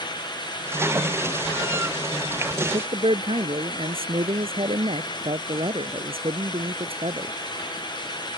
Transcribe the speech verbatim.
He took the bird kindly, and smoothing his head and neck, felt the letter that was hidden beneath its feathers.